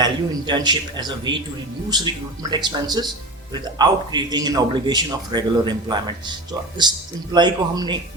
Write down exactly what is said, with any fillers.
value internship as a way to reduce recruitment expenses without creating an obligation of regular employment. So इस employee को हमने